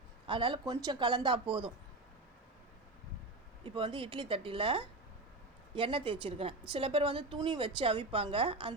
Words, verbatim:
அதனால் கொஞ்சம் கலந்தால் போதும். இப்போ வந்து இட்லி தட்டியில் எண்ணெய் தேய்ச்சிருக்கேன். சில பேர் வந்து துணி வச்சு அவிப்பாங்க. அந்த